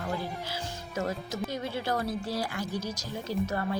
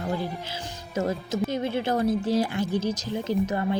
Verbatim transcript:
তো তো এই ভিডিওটা অনেক দিন আগেরই ছিল, কিন্তু আমার